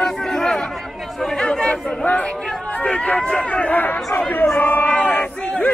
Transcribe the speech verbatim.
Stick your check in half of your eyes.